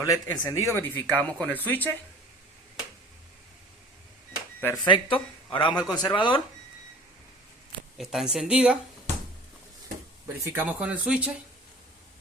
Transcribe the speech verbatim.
L E D encendido, verificamos con el switch. Perfecto. Ahora vamos al conservador. Está encendida. Verificamos con el switch.